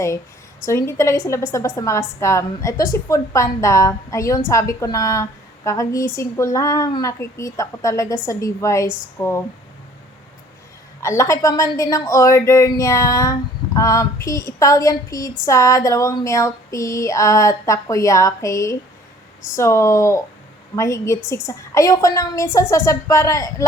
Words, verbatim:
eh. So, hindi talaga sila basta-basta makascam. Ito si Food Panda, ayun, sabi ko na kakagising ko lang, nakikita ko talaga sa device ko. Ang laki pa man din ng order niya. Um, P- Italian pizza, dalawang milk tea, at takoyaki. So, mahigit six. Ayoko nang minsan sasab para